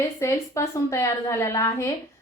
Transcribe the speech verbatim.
cells पासून तयार झालेला आहे